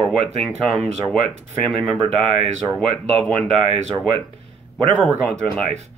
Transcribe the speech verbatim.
or what thing comes, or what family member dies, or what loved one dies, or what whatever we're going through in life.